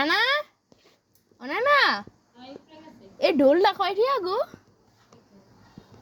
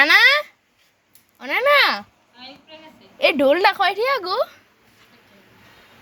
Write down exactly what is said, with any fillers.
না না না এই ঢোলটা কয়টিয়া গো